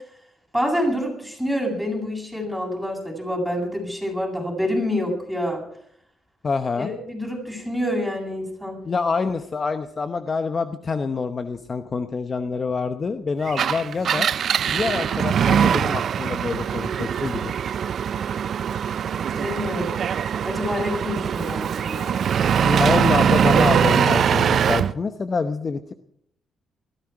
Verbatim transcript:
Bazen durup düşünüyorum, beni bu iş yerine aldılarsa acaba bende de bir şey var da haberim mi yok ya Hı hı. diye bir durup düşünüyor yani insan. Ya aynısı aynısı ama galiba bir tane normal insan kontenjanları vardı. Beni aldılar ya da diğer arkadaşlar da benim hakkımda böyle konuşuyor. Üzgünüm. Bilemiyorum. Acaba ne konuşuyorlar şimdi? Ya onlar da bana alınmaz. Belki mesela biz de bir tip